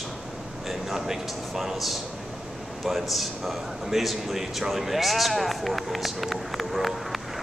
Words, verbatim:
and not make it to the finals. But uh, amazingly, Charlie managed to score four goals in a row.